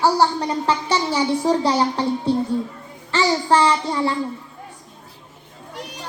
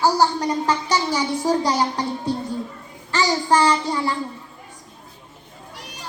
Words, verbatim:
Allah menempatkannya di surga yang paling tinggi. Al-Fatihah lahum.